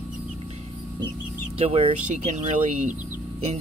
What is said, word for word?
to where she can really